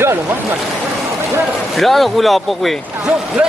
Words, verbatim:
Tidak loh, mas, mas. Tidak loh, aku lapok, weh.